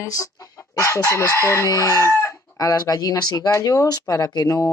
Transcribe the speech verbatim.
Esto se les pone a las gallinas y gallos para que no